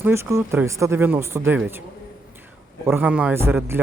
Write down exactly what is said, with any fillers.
Знижкою триста дев'яносто дев'ять. Органайзери для